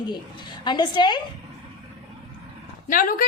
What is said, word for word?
Understand? Now look at